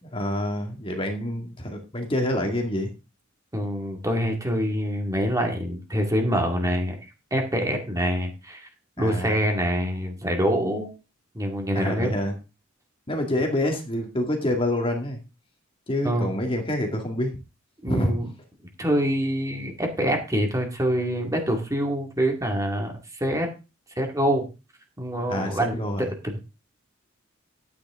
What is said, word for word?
Ờ, vậy bạn th bạn chơi thể loại game gì? Ừ, tôi hay chơi mấy loại thế giới mở này, ép pê ét này, đua À, xe này, giải đố, nhưng như thế nào à, hết. vậy hả? Nếu mà chơi ép pê ét thì tôi có chơi Valorant ấy, chứ Ờ, còn mấy game khác thì tôi không biết. ừ, chơi ép pê ét thì tôi chơi Battlefield với cả xê ét, xê ét giê ô. Ừ, À, bạn xê ét giê ô tự, hả? tự,